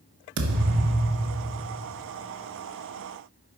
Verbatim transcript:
(no speech)